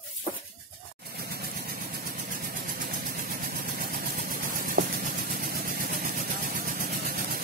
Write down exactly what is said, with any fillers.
(no speech)